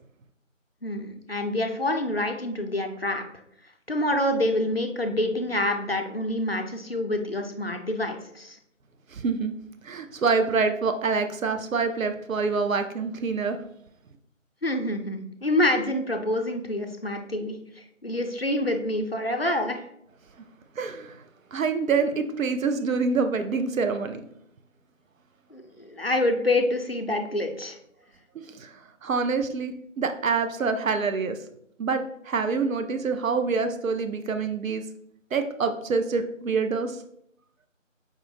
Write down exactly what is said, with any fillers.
Hmm. And we are falling right into their trap. Tomorrow they will make a dating app that only matches you with your smart devices. Swipe right for Alexa, swipe left for your vacuum cleaner. Imagine proposing to your smart T V. Will you stream with me forever? And then it freezes during the wedding ceremony. I would pay to see that glitch. Honestly, the apps are hilarious. But have you noticed how we are slowly becoming these tech obsessed weirdos?